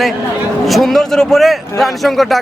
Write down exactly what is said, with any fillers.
সৌন্দর্যের উপরে রানী শঙ্কর ডাক